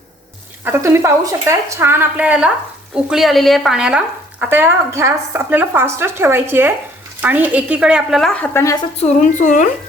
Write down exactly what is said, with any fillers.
आता तुम्ही पाहू शकताय छान आपल्या याला उकळी आलेली आहे पाण्याला। आता या गॅस आपल्याला फास्टच ठेवायची आहे आणि एकीकडे आपल्याला हाताने असं चुरून चुरून